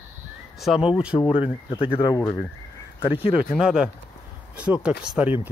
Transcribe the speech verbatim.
Самый лучший уровень — это гидроуровень. Корректировать не надо. Все как в старинке.